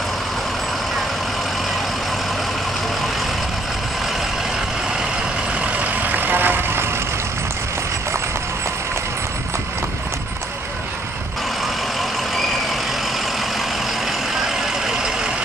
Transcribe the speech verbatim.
(no speech)